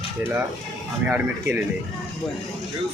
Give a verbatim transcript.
त्याला आम्ही ॲडमिट केलेले आहे.